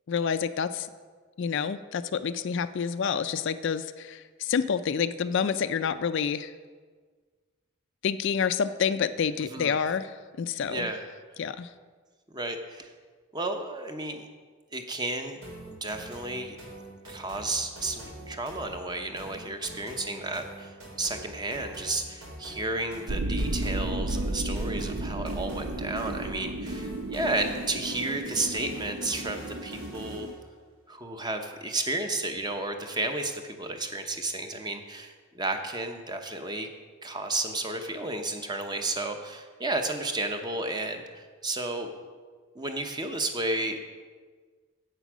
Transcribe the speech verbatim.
realize, like, that's you know, that's what makes me happy as well. It's just, like, those simple things, like, the moments that you're not really thinking or something, but they do they Mhm. are, and so, Yeah. yeah. Right. Well, I mean, it can definitely cause some trauma in a way, you know, like you're experiencing that secondhand, just hearing the details and the stories of how it all went down. I mean, yeah, and to hear the statements from the people who have experienced it, you know, or the families of the people that experience these things, I mean, that can definitely cause some sort of feelings internally. So, yeah, it's understandable. And so, when you feel this way,